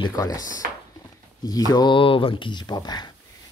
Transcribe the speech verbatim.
Lucas. Jo, wankies papa.